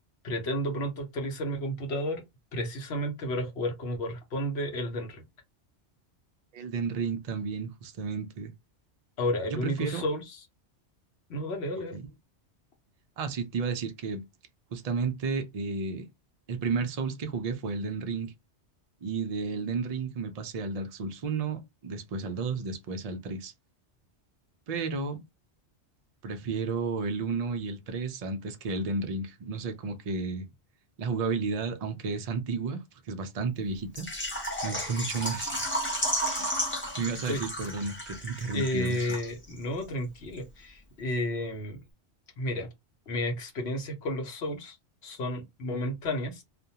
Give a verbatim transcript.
Pretendo pronto actualizar mi computador precisamente para jugar como corresponde Elden Ring. Elden Ring también, justamente. Ahora, el Yo único prefiero, Souls... No, dale, dale, ok. dale. Ah, sí, te iba a decir que justamente eh, el primer Souls que jugué fue Elden Ring. Y de Elden Ring me pasé al Dark Souls uno, después al dos, después al tres. Pero prefiero el uno y el tres antes que Elden Ring. No sé, como que la jugabilidad, aunque es antigua, porque es bastante viejita, me gusta mucho más. ¿Qué ibas a decir? Sí. Perdón, que te interrumpí antes. Eh, no, tranquilo. Eh, Mira, mis experiencias con los Souls son momentáneas,